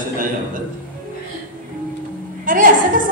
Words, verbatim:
असं काही नव्हतं. अरे असं कसं?